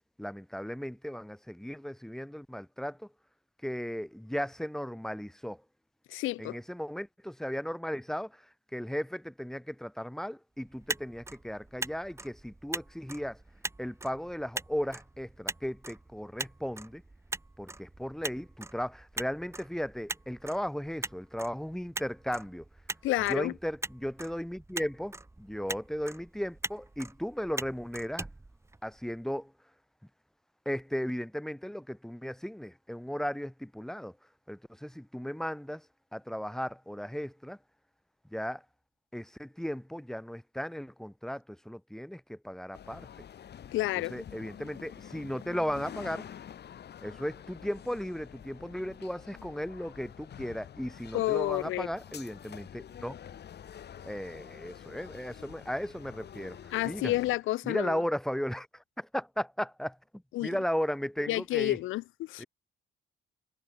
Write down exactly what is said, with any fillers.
lamentablemente van a seguir recibiendo el maltrato que ya se normalizó. Sí, en ese momento se había normalizado que el jefe te tenía que tratar mal y tú te tenías que quedar callada, y que si tú exigías el pago de las horas extras que te corresponde, porque es por ley, tu trabajo, realmente fíjate, el trabajo es eso, el trabajo es un intercambio. Claro. Yo, inter, yo te doy mi tiempo, yo te doy mi tiempo y tú me lo remuneras haciendo, este, evidentemente, lo que tú me asignes en un horario estipulado. Pero entonces, si tú me mandas a trabajar horas extras, ya ese tiempo ya no está en el contrato, eso lo tienes que pagar aparte. Claro. Entonces, evidentemente, si no te lo van a pagar, eso es tu tiempo libre, tu tiempo libre tú haces con él lo que tú quieras, y si no Correcto. Te lo van a pagar, evidentemente no. Eh, eso es, eso me, a eso me refiero. Así mira, es la cosa. Mira no. la hora, Fabiola. Mira la hora, me tengo y hay que, que irnos. Ir.